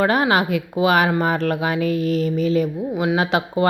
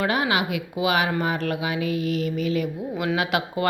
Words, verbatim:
కూడా నాకు ఎక్కువ ఆర్ఎంఆర్లు కానీ ఏమీ లేవు, ఉన్న తక్కువ